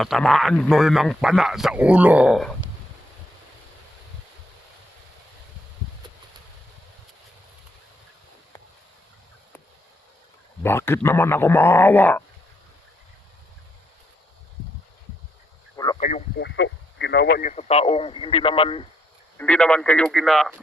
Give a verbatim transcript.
Tamaan mo ng pana sa ulo. Bakit naman ako mahawa? Wala kayong puso. Ginawa niyo sa taong hindi naman hindi naman kayo gina